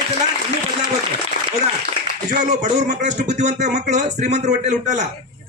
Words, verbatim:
ಇನ್ನೂ ಬದಲಾಗಬೇಕು. ಹೌದಾ? ನಿಜವಾಗ್ಲೂ ಬಡವ್ರ ಮಕ್ಕಳಷ್ಟು ಬುದ್ಧಿವಂತ ಮಕ್ಕಳು ಶ್ರೀಮಂತರ ಹೊಟ್ಟೆಲಿ ಹುಟ್ಟಲ್ಲ.